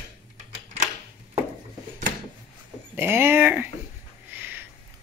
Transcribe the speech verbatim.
There.